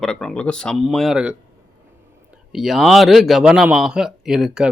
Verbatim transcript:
பிறக்கிறவங்களுக்கு செம்மையாக இருக்குது. யார் கவனமாக இருக்க